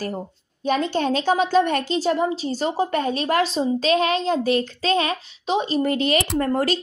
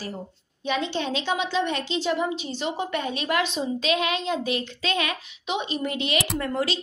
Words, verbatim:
हो। यानी कहने का मतलब है कि जब हम चीज़ों को पहली बार सुनते हैं या देखते हैं तो इमीडिएट मेमोरी